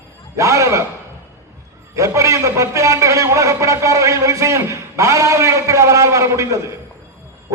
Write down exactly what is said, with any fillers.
யார் அவர்? எப்படி இந்த பத்து ஆண்டுகளில் உலக பணக்காரர்கள் வரிசையில் நாலாவது இடத்தில் அவரால் வர முடிந்தது?